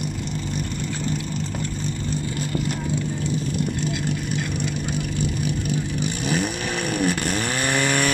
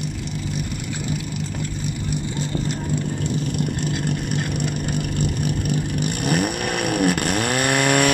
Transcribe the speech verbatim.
(no speech)